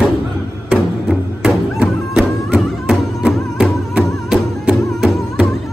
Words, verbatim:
(no speech)